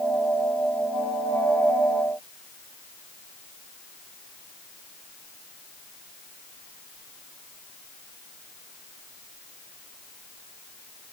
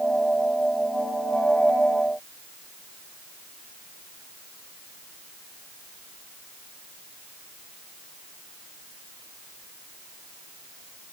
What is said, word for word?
(no speech)